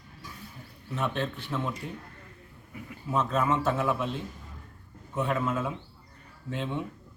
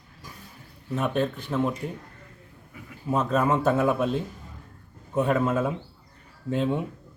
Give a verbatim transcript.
నా పేరు కృష్ణమూర్తి. మా గ్రామం తంగళ్ళపల్లి, కోహెడ మండలం. మేము